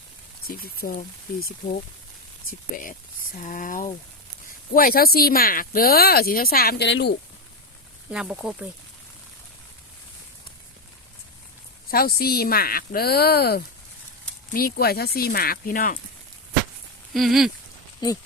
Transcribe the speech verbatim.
สิบสิบสองสี่สิบหกสิบแปดเช้ากล้วยเช้าสี่หมากเด้อสี่เช้าสามจะได้ลูกนำบกโคไปเช้าสี่หมากเด้อมีกล้วยเช้าสี่หมากพี่น้องอืมนี่